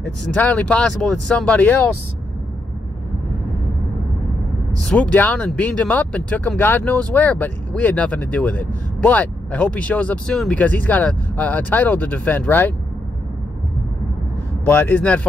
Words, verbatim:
it's entirely possible that somebody else swooped down and beamed him up and took him God knows where, but we had nothing to do with it. But I hope he shows up soon because he's got a, a, a title to defend, right? But isn't that fun?